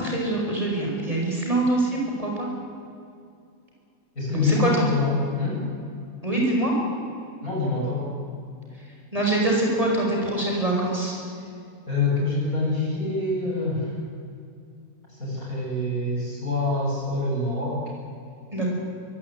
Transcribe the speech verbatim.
Très jo joli, hein. Il y a l'Islande aussi, pourquoi pas? Est-ce que C'est quoi ton Mmh? Oui, dis-moi? Non, dis-moi pas. Non, je veux dire, c'est quoi toi tes prochaines vacances? Heu, que j'ai planifié, heu, ça serait soit soit le Maroc. D'ac